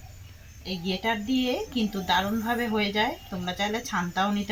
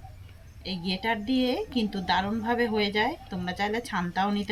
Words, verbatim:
এই গ্রেটার দিয়ে কিন্তু দারুণভাবে হয়ে যায়। তোমরা চাইলে ছানটাও নিতে